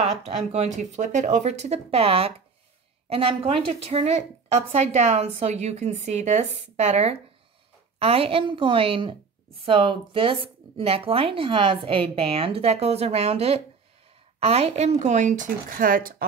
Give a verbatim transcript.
I'm going to flip it over to the back, and I'm going to turn it upside down so you can see this better. I am going, so this neckline has a band that goes around it. I am going to cut